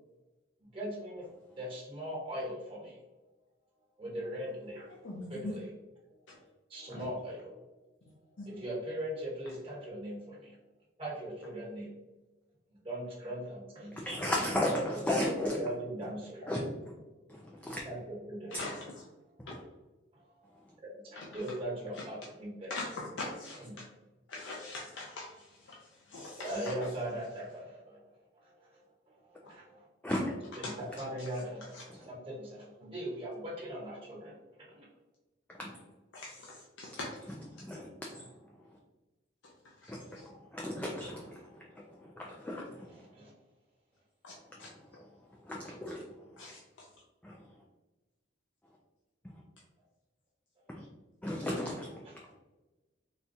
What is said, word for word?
Gets me, there's more oil for me with the red lip. Quickly, small oil. If you're a parent here, please type your name for me. Type your children's name. Don't don't answer. Type it having done so. Type your children's names. Those that you are about to give birth. Ayakadadabadaba. Mister Father, something is happening. Today we are working on our children.